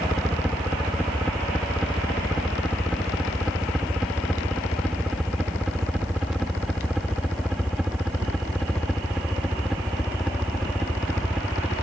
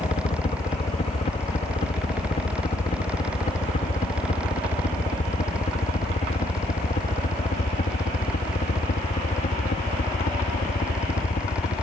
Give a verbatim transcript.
(no speech)